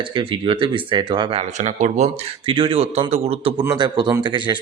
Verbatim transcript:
আজকের ভিডিওতে বিস্তারিতভাবে আলোচনা করব। ভিডিওটি অত্যন্ত গুরুত্বপূর্ণ, তাই প্রথম থেকে শেষ